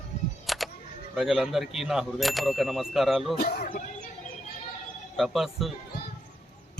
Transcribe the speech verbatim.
ప్రజలందరికీ నా హృదయపూర్వక నమస్కారాలు. తపస్సు